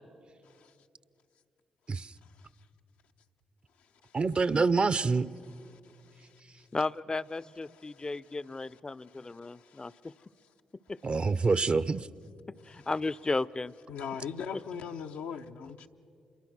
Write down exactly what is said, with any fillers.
I don't think that's my shit. No, that that's just D J getting ready to come into the room. No. Oh, for sure. I'm just joking. No, he's definitely on his way. Don't you?